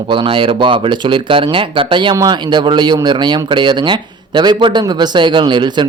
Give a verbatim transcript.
முப்பதனாயிரம் ரூபாய் விலை சொல்லியிருக்காருங்க. கட்டாயமாக இந்த விலையும் நிர்ணயம் கிடையாதுங்க. தேவைப்படும் விவசாயிகள் நேரில் சென்று